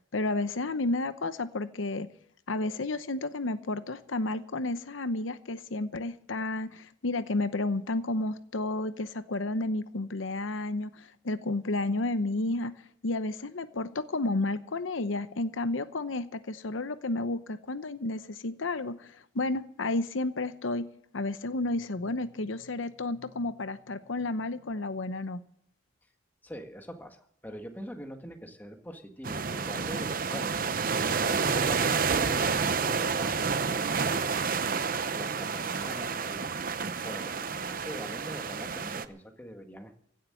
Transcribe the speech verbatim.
Pero a veces a mí me da cosa porque a veces yo siento que me porto hasta mal con esas amigas que siempre están, mira, que me preguntan cómo estoy, que se acuerdan de mi cumpleaños, del cumpleaños de mi hija, y a veces me porto como mal con ellas. En cambio con esta, que solo lo que me busca es cuando necesita algo, bueno, ahí siempre estoy. A veces uno dice, bueno, es que yo seré tonto como para estar con la mala y con la buena no. Sí, eso pasa. Pero yo pienso que uno tiene que ser positivo y darte lo que se pueda. Porque hay personas que no van a aceptar que las personas malas sean mejores. Así que deben de verdad la pena. Yo pienso que deberían